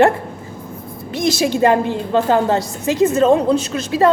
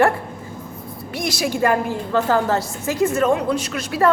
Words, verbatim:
Bir işe giden bir vatandaş sekiz lira on üç kuruş bir daha